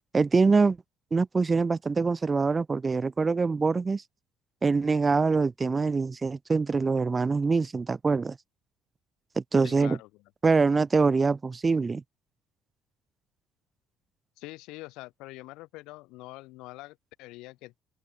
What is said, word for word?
Él tiene una- unas posiciones bastante conservadoras porque yo recuerdo que en Borges él negaba lo del tema del incesto entre los hermanos Nielsen, ¿te acuerdas? Sí, Entonces, claro, claro. pero era una teoría posible. Sí, sí, o sea, pero yo me refiero no, al- no a la teoría que